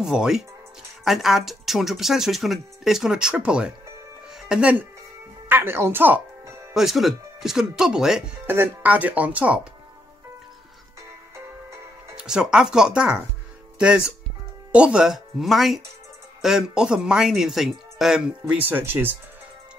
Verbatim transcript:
Envoy and add two hundred percent. So it's going to it's going to triple it, and then add it on top. Well, it's going to it's going to double it and then add it on top. So I've got that. There's other mine um, other mining thing um, researches